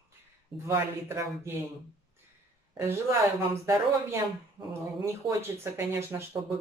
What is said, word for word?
два литра в день. Желаю вам здоровья. Не хочется, конечно, чтобы